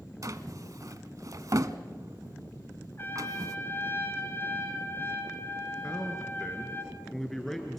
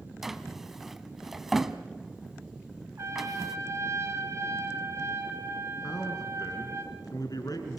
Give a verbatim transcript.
Can we be right in